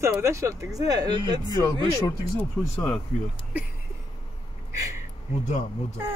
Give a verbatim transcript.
Så, det är shorting så här. Ja, det är shorting så på så här. Modern, modern.